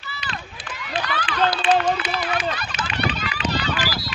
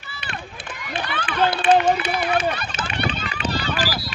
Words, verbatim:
ஓடிக்கலாம் ஓடு